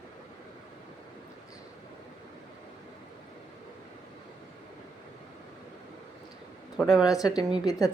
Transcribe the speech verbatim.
थोड्या वेळासाठी मी इथं